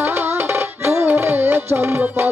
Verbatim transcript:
দূরে জন্ম